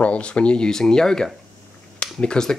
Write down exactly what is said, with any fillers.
rolls when you're using yoga, because the